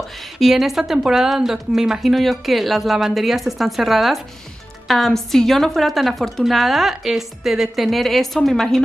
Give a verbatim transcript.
Y en esta temporada donde me imagino yo que las lavanderías están cerradas, um, si yo no fuera tan afortunada este, de tener eso, me imagino